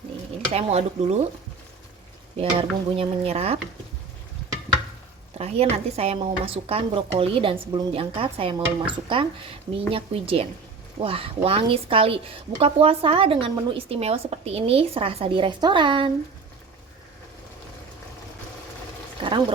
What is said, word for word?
Nih, ini saya mau aduk dulu biar bumbunya menyerap. Terakhir nanti saya mau masukkan brokoli, dan sebelum diangkat saya mau masukkan minyak wijen. Wah, wangi sekali. Buka puasa dengan menu istimewa seperti ini serasa di restoran. Sekarang